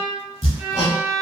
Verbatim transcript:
(no speech)